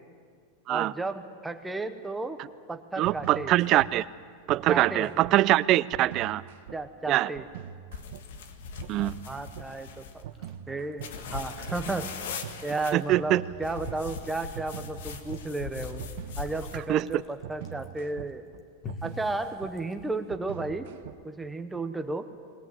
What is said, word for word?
और हाँ। जब थके तो पत्थर तो काटे। पत्थर चाटे, पत्थर काटे, पत्थर चाटे, चाटे हाँ चा, चाटे। हाथ आए तो हाँ यार मतलब क्या बताऊँ, क्या क्या मतलब तुम पूछ ले रहे हो। आज जब थके तो पत्थर चाटे। अच्छा तो कुछ हिंट उंट दो भाई, कुछ हिंट उंट दो।